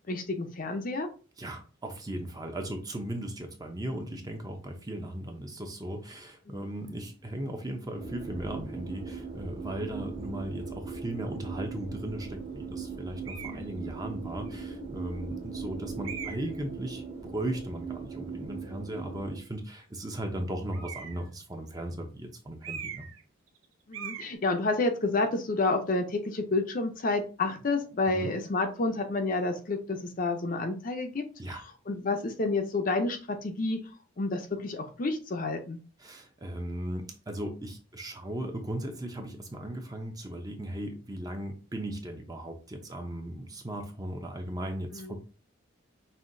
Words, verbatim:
richtigen Fernseher? Ja, auf jeden Fall. Also zumindest jetzt bei mir und ich denke auch bei vielen anderen ist das so. Ähm, ich hänge auf jeden Fall viel, viel mehr am Handy, äh, weil da nun mal jetzt auch viel mehr Unterhaltung drinne steckt, wie das vielleicht noch vor einigen Jahren war. Ähm, so dass man eigentlich bräuchte man gar nicht unbedingt einen Fernseher, aber ich finde, es ist halt dann doch noch was anderes von einem Fernseher wie jetzt von einem Handy, ne? Mhm. Ja, und du hast ja jetzt gesagt, dass du da auf deine tägliche Bildschirmzeit achtest. Bei Mhm. Smartphones hat man ja das Glück, dass es da so 'ne Anzeige gibt. Ja. Und was ist denn jetzt so deine Strategie, um das wirklich auch durchzuhalten? Ähm, also ich schaue grundsätzlich habe ich erst mal angefangen zu überlegen: „Hey, wie lang bin ich denn überhaupt jetzt am Smartphone oder allgemein jetzt Mhm. vor